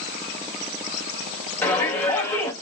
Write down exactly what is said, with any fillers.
(no speech)